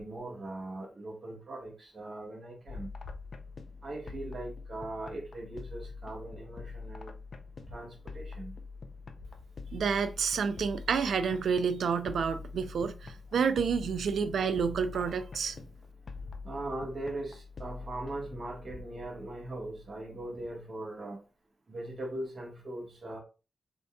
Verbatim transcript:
more uh, local products uh, when I can. I feel like uh, it reduces carbon emission and transportation. That's something I hadn't really thought about before. Where do you usually buy local products? Uh, there is a farmer's market near my house. I go there for uh, vegetables and fruits. Uh,